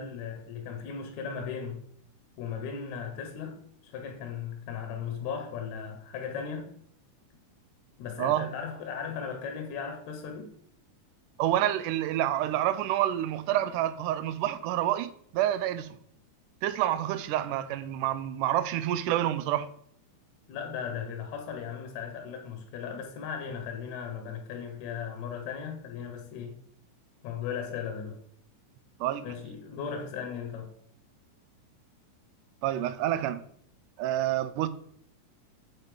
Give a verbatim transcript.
اللي كان فيه مشكلة ما بينه وما بين تسلا، مش فاكر كان كان على المصباح ولا حاجة تانية. بس انت انت اه عارف عارف انا بتكلم في ايه، عارف القصة دي؟ هو انا ال- ال- اللي اللي اعرفه ان هو المخترع بتاع الكهر- المصباح الكهربائي ده ده اديسون. تسلا ما اعتقدش، لا ما كان ما ما اعرفش ان في مشكله بينهم بصراحه. لا، ده ده ده حصل يا عم ساعتها، قال لك مشكلة، بس ما علينا، خلينا نبقى نتكلم فيها مرة تانية، خلينا بس ايه، موضوع الأسئلة دلوقتي. طيب. ماشي، دورك اسألني انت بقى. طيب اسالك انا. آه بص،